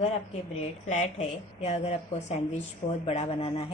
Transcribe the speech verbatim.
अगर आपके bread flat है या अगर आपको सैंडविच बहुत बड़ा बनाना है